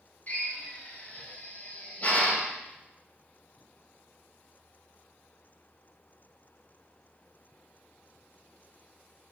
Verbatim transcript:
(no speech)